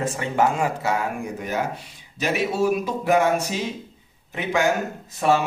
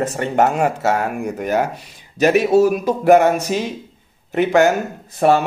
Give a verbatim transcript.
sering banget kan gitu ya. Jadi untuk garansi repaint selama